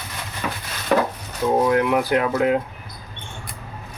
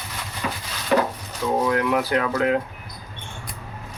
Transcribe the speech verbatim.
તો એમાં છે આપણે